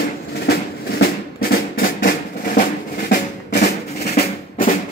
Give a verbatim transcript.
(no speech)